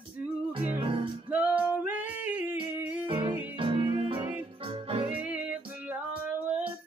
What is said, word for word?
to give glory.